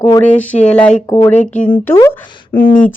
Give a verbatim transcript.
করে সেলাই করে কিন্তু নিচে